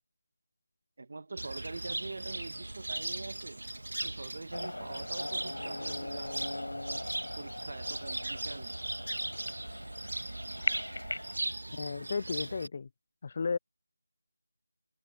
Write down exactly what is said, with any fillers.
একমাত্র সরকারি চাকরি একটা নির্দিষ্ট টাইমিং আছে, তো সরকারি চাকরি পাওয়াটাও তো খুব চাপের, তুই জানিস। পরীক্ষা, এত কম্পিটিশন। হ্যাঁ, এটাই ঠিক, এটাই এটাই আসলে